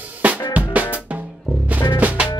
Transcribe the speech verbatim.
(no speech)